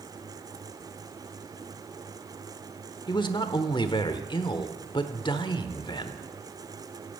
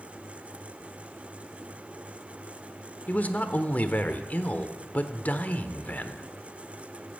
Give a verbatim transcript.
He was not only very ill, but dying then.